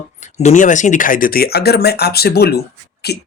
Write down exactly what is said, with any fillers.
दुनिया वैसी ही दिखाई देती है। अगर मैं आपसे बोलूँ कि